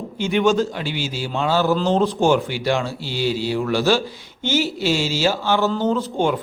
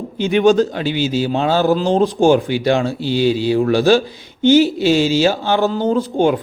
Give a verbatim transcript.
ഇരുപത് അടി വീതിയുമാണ്. അറുന്നൂറ് സ്ക്വയർ ഫീറ്റാണ് ഈ ഏരിയ ഉള്ളത്. ഈ ഏരിയ അറുന്നൂറ് സ്ക്വയർ